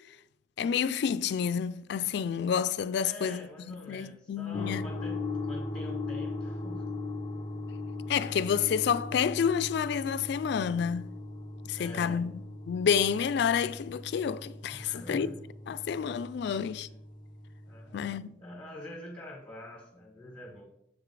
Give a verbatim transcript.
É meio fitness, assim, gosta das coisas É, mais ou bem menos. Só certinha. quando, quando tem um tempo. É, porque você só pede lanche uma vez na semana. Você tá É, bem melhor aí que- do que eu, que peço três vezes na semana um lanche. é. Mas Às vezes o cara passa, às vezes é bom.